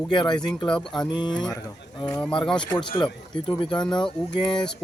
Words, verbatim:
उगे rising club आनी Margao sports club तितून भितर उगे